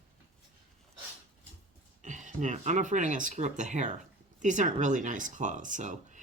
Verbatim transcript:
Now, I'm afraid I'm going to screw up the hair. These aren't really nice clothes, so